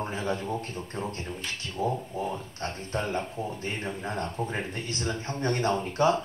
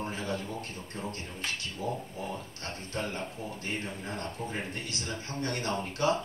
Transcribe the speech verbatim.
해가지고 기독교로 개종시키고 뭐 아들 딸 낳고 네 명이나 낳고 그랬는데 이슬람 혁명이 나오니까